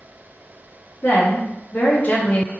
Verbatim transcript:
Then, very gently